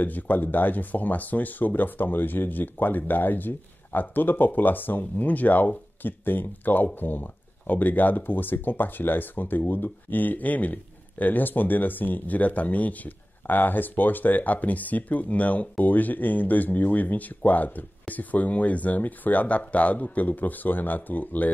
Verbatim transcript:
de qualidade, informações sobre oftalmologia de qualidade a toda a população mundial que tem glaucoma. Obrigado por você compartilhar esse conteúdo. E, Emily, lhe respondendo assim diretamente, a resposta é, a princípio, não, hoje em dois mil e vinte e quatro. Esse foi um exame que foi adaptado pelo professor Renato Lessa